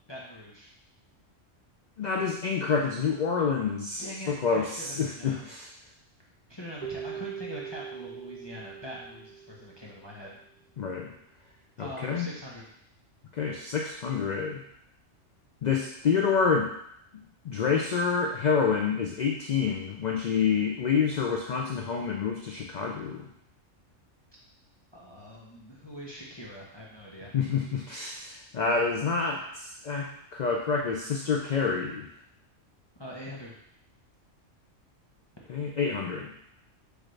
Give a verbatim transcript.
Baton Rouge. That is incorrect. It's New Orleans. Yeah, yeah, so close. Should have known. I couldn't think of the capital of Louisiana. Baton Rouge is the first thing that came into my head. Right. Okay. Uh, six hundred. Okay, six hundred. This Theodore Dreiser heroine is eighteen when she leaves her Wisconsin home and moves to Chicago. Um, who is Shakira? I have no idea. That is not uh, correct. It's Sister Carrie. Uh, eight hundred. Okay, eight hundred.